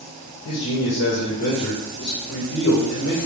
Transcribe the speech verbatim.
His genius as an inventor was revealed in many